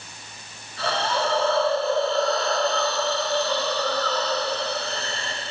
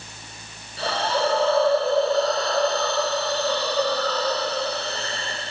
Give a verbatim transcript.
(no speech)